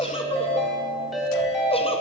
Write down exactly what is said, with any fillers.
(no speech)